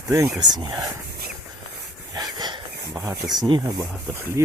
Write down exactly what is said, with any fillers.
Денька сніг. Багато сніга, багато хліба.